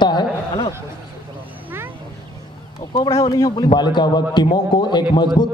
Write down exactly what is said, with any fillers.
है। बालिका वर्ग टीमों को एक मजबूत